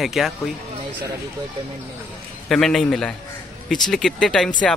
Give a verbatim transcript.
है क्या कोई? नहीं सर, अभी कोई पेमेंट नहीं है। पेमेंट नहीं मिला है। पिछले कितने टाइम से आप